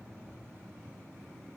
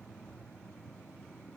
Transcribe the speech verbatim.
(no speech)